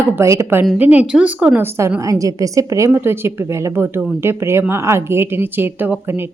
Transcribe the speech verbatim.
నాకు బయట పనుండి నేను చూసుకొని వస్తాను అని చెప్పేసి ప్రేమతో చెప్పి వెళ్ళబోతూ ఉంటే ప్రేమ ఆ గేటుని చేతితో ఒక్క